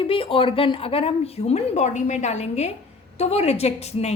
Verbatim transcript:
भी ऑर्गन अगर हम ह्यूमन बॉडी में डालेंगे तो वो रिजेक्ट नहीं